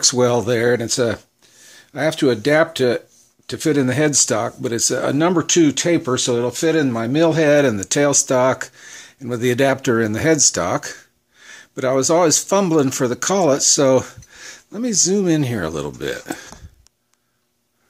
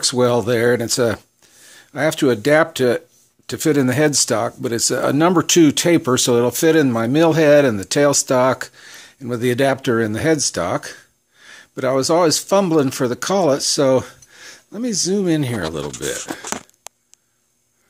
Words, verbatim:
works well there, and it's a, I have to adapt to, to fit in the headstock, but it's a, a number two taper, so it'll fit in my mill head and the tailstock, and with the adapter in the headstock. But I was always fumbling for the collet, so let me zoom in here a little bit.